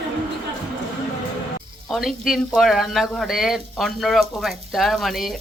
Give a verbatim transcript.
অনেকদিন পর রান্নাঘরে অন্যরকম একটা মানে